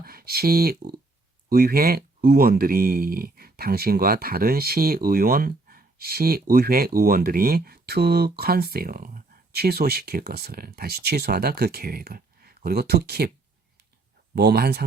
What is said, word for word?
시의회 의원들이 당신과 다른 시의원, 시의회 의원들이 to cancel 취소시킬 것을 다시 취소하다 그 계획을 그리고 to keep 뭐뭐 한 상